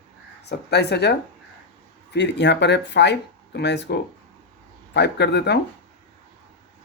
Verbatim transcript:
सत्ताईस हज़ार, फिर यहाँ पर है फाइव, तो मैं इसको फाइव कर देता हूँ,